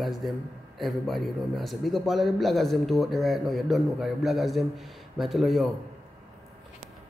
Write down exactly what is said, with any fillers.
As them, everybody, you know me, I say, big up all of the bloggers them to out there right now. You don't know, because the bloggers them, I tell you, yo,